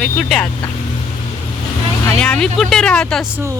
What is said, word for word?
कुठे आता आणि आम्ही कुठे राहत असू.